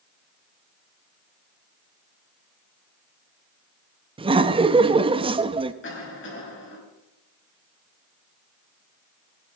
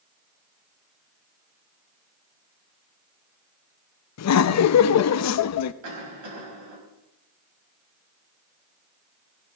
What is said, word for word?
(no speech)